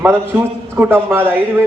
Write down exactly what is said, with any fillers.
మనం చూసుకుంటాం. మాది ఐదు వేలు